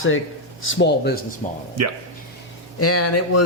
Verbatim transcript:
classic small business model. Yeah. And it was